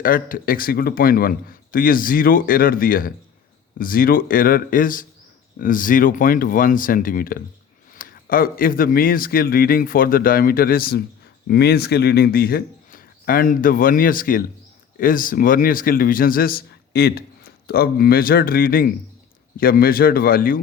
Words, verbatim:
Eight x equal two point one, तो ये zero error दिया है, zero error is zero point one centimetre. अब if the main scale reading for the diameter is, main scale reading दी है and the vernier scale is, vernier scale division is eight, तो अब measured reading या measured value